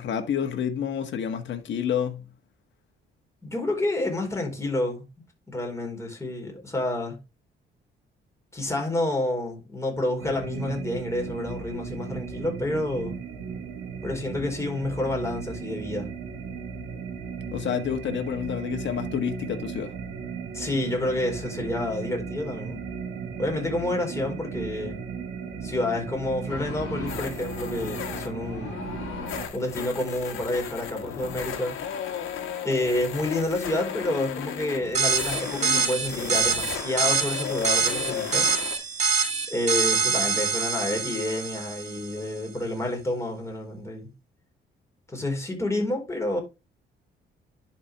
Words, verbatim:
rápido el ritmo? ¿Sería más tranquilo? Yo creo que es más tranquilo, realmente, sí. O sea, quizás no, no produzca la misma cantidad de ingresos, ¿verdad? Un ritmo así más tranquilo, pero, pero siento que sí, un mejor balance así de vida. O sea, ¿te gustaría, por ejemplo, también que sea más turística tu ciudad? Sí, yo creo que eso sería divertido también. Obviamente como migración, porque ciudades como Florianópolis, por ejemplo, que son un, un destino común para viajar acá por Sudamérica. Eh, es muy linda la ciudad, pero es como que en algunas épocas se puede sentir ya demasiado sobresaturado por los turistas. Eh, justamente suelen haber epidemias y eh, problemas del estómago generalmente. Entonces sí turismo, pero